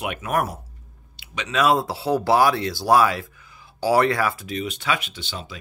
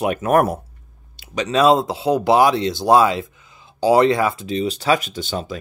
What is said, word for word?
like normal. But now that the whole body is live, all you have to do is touch it to something.